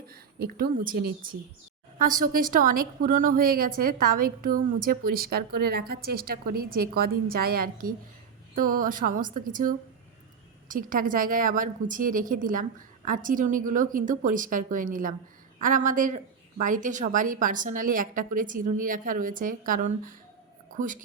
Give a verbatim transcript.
একটু মুছে নিচ্ছি। আর শোকেসটা অনেক পুরনো হয়ে গেছে, তাও একটু মুছে পরিষ্কার করে রাখার চেষ্টা করি যে কদিন যায় আর কি। তো সমস্ত কিছু ঠিকঠাক জায়গায় আবার গুছিয়ে রেখে দিলাম, আর চিরুনিগুলোও কিন্তু পরিষ্কার করে নিলাম। আর আমাদের বাড়িতে সবারই পার্সোনালি একটা করে চিরুনি রাখা রয়েছে, কারণ খুশকি